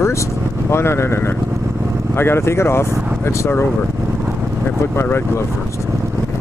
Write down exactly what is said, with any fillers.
First? Oh, no, no, no, no. I gotta take it off and start over. And put my right glove first.